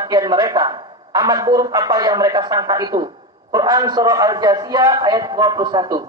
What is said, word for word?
mereka. Amat buruk apa yang mereka sangka itu. Quran Surah Al-Jasiyah ayat dua puluh satu.